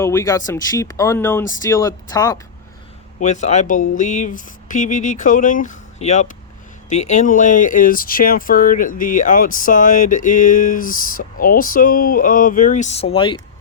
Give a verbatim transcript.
So we got some cheap unknown steel at the top with, I believe, P V D coating. Yep. The inlay is chamfered. The outside is also a very slight